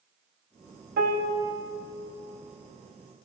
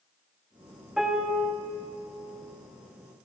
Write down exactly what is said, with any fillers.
(no speech)